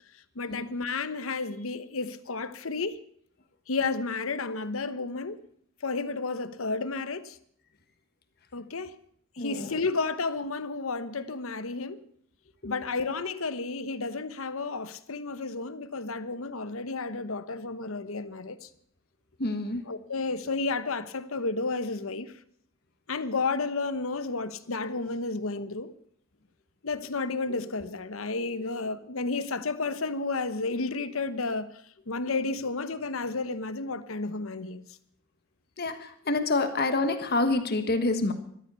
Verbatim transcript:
But that man has be is scot free. He has married another woman. For him, it was a third marriage. Okay. He still got a woman who wanted to marry him. But ironically, he doesn't have a offspring of his own because that woman already had a daughter from her earlier marriage. Hmm. Okay, so he had to accept a widow as his wife. And God alone knows what that woman is going through. Let's not even discuss that. I uh, when he's such a person who has ill-treated uh, one lady so much, you can as well imagine what kind of a man he is. Yeah, and it's uh, ironic how he treated his mom.